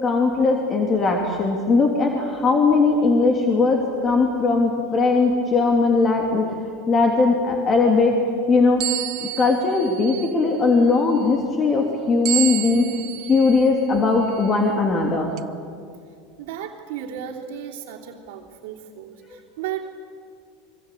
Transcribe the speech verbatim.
countless interactions. Look at how many English words come from French, German, Latin, Latin, Arabic. You know, culture is basically a long history of human being curious about one another. That curiosity is such a powerful force. But